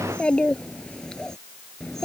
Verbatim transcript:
Aduh.